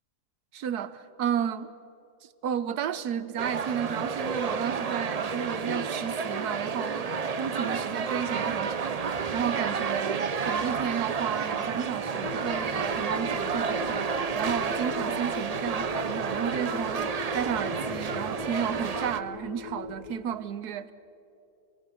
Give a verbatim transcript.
是的，嗯，呃，我当时比较爱听的，主要是因为我当时在就是要实习嘛，然后通勤的时间非常非常长，然后感觉可能一天要花两三个小时都在那个很拥挤的地铁上，然后经常心情就非常烦闷，然后这时候就戴上耳机，然后听那种很炸耳、很吵的 K-pop 音乐，